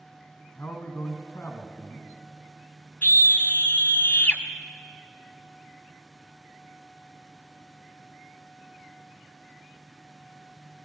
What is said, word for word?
How are we going to travel, Timmy?